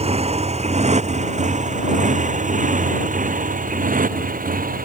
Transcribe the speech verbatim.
(no speech)